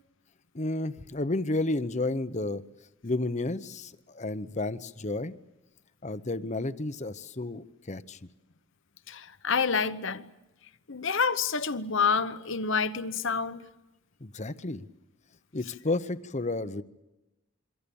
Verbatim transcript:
Mm, I've been really enjoying the Lumineers and Vance Joy. Uh, their melodies are so catchy. I like that. They have such a warm, inviting sound. Exactly. It's perfect for a